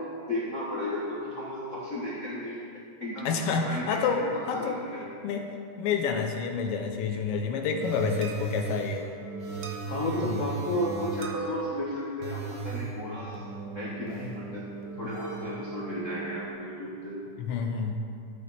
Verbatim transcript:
देखना पड़ेगा क्योंकि हम लोग तब से देखे नहीं हैं। एकदम अच्छा, हाँ तो नया-नया हाँ तो पसंद है। मिल मिल जाना चाहिए, मिल जाना चाहिए जूनियर जी। मैं देखूँगा वैसे इसको कैसा है ये। हाँ, मतलब आपको कुछ एपिसोड्स मिल सकते हैं, आपको पहले बोला है कि नहीं, बट थोड़े बहुत तो एपिसोड मिल जाएँगे आपको यूट्यूब पे। हुँ, हुँ।